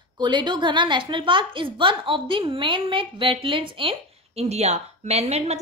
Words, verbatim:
कोलेडो घना national park is one of the man-made wetlands in India. Man-made मतलब